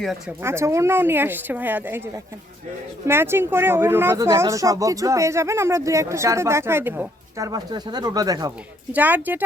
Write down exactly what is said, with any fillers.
আচ্ছা ওড়নাও নিয়ে আসছে ভাইয়া, এই যে দেখেন ম্যাচিং করে ওড়না ফলস সব কিছু পেয়ে যাবেন। আমরা দুই একটা সাথে দেখাই দেব, চার পাঁচটার সাথে ওটা দেখাবো, যার যেটা